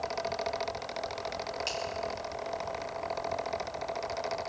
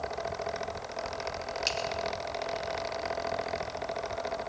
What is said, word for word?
(no speech)